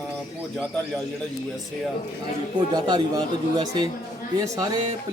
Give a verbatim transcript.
ਭੋਜਾ ਧਾਰੀਵਾਲ ਜਿਹੜਾ U S A ਆ ਭੋਜਾ ਧਾਰੀਵਾਲ ਤੇ ਯੂ ਐਸ ਏ ਇਹ ਸਾਰੇ